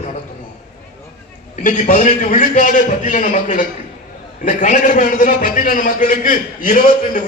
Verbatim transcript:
நடத்தணும். இன்னைக்கு பதினெட்டு விழுக்காடு பட்டியலின மக்களுக்கு, இந்த கணக்கெடுப்பு நடத்தினா பட்டியலின மக்களுக்கு இருபத்தி ரெண்டு